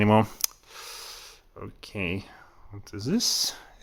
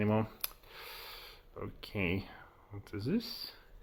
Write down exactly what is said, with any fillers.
anymore. Okay, what is this?